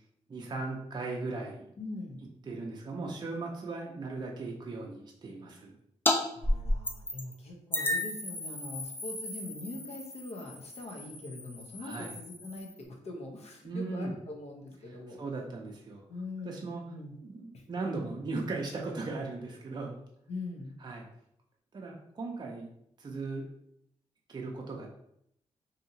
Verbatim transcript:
に、さんかいぐらいうん。行っているんですが、もう週末はなるだけ行くようにしています。あら、でも結構あれですよね、あの、スポーツジム入会するはしたはいいけれども、その後はい。続かないってこともうよくあるーん。と思うんですけど。そうだったんですよ。うん私も、うん。何度も入会したことがあるんですけど、うん。はい。ただ、今回続けることが